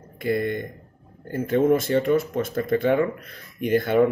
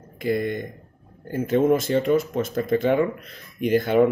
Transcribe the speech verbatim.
que entre unos y otros pues perpetraron y dejaron